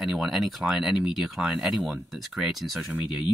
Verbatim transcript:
anyone, any client, any media client, anyone that's creating social media,